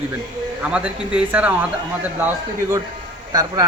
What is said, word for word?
দিবেন। আমাদের কিন্তু এছাড়া আমাদের ব্লাউজ পেটিকোট তারপরে